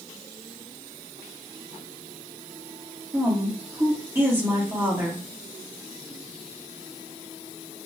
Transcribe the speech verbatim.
Um, who is my father?